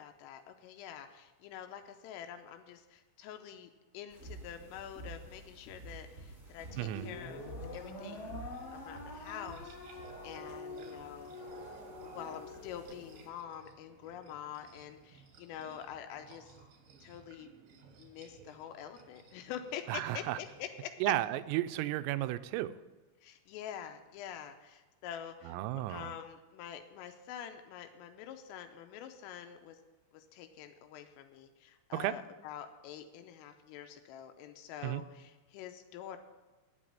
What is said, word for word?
about that. Okay, yeah. You know, like I said, I'm I'm just totally into the mode of making sure that that I take Mhm. care of everything around the house, and you know, while I'm still being mom and grandma, and you know, I I just totally missed the whole elephant. Yeah, uh, you so you're a grandmother too? Yeah, yeah. So, Oh. um, my my son, my my middle son, my middle son was was taken away from me Okay. uh, about eight and a half years ago, and so Mhm. his daughter.